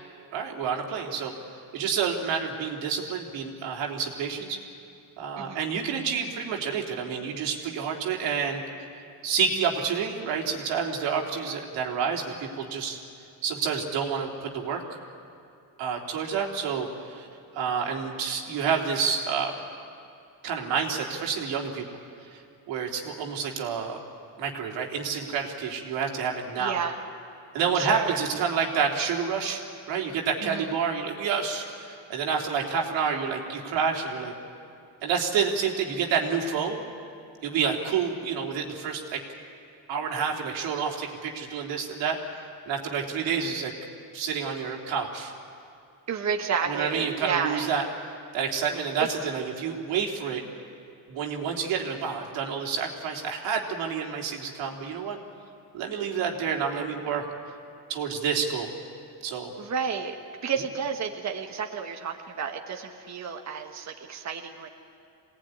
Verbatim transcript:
All right, we're on a plane. So it's just a matter of being disciplined, being uh, having some patience, uh, Mhm. and you can achieve pretty much anything. I mean, you just put your heart to it and seek the opportunity. Right? Sometimes there are opportunities that, that arise, but people just sometimes don't want to put the work uh, towards that. So, uh, and you have this uh, kind of mindset, especially the younger people, where it's al- almost like a microwave, right? Instant gratification. You have to have it now. Yeah, And then what sure. happens, it's kind of like that sugar rush, right? You get that candy Mhm. bar, you're like, yes. And then after like half an hour, you're like, you crash and you're like, and that's still the same thing. You get that new phone, you'll be like cool, you know, within the first like hour and a half, you're like showing off, taking pictures, doing this and that. And after like three days, it's like sitting on your couch. You know what I mean? Exactly. You kind of lose Yeah. that that excitement. And that's the thing. Like if you wait for it, when you once you get it, you're like, wow, I've done all this sacrifice. I had the money in my savings account, but you know what? Let me leave that there now. Let me work towards this goal. So Right, because it does it that exactly what you're talking about. It doesn't feel as, like, exciting